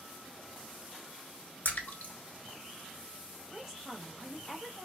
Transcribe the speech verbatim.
Where's Tommy? Are we ever going